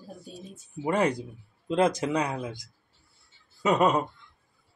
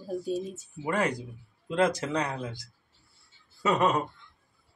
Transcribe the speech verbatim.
healthy बुढ़ा हो पूरा छेना है